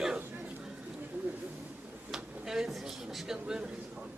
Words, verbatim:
Evet, başkanım buyurun.